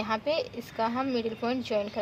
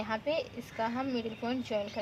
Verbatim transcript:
यहाँ पे इसका हम मिडिल पॉइंट ज्वाइन कर